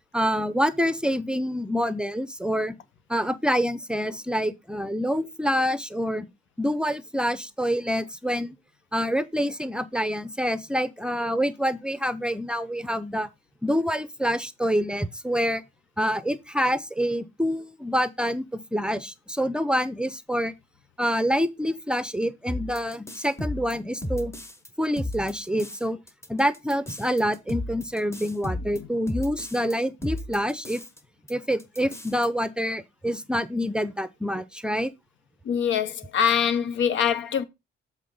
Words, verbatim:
uh, water saving models or uh, appliances like uh, low flush or dual flush toilets when uh, replacing appliances. Like uh, with what we have right now, we have the dual flush toilets where uh, it has a two button to flush. So the one is for uh, lightly flush it, and the second one is to fully flush it. So that helps a lot in conserving water, to use the lightly flush if if it if the water is not needed that much, right? Yes, and we have to